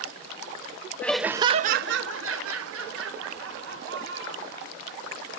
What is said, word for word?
(no speech)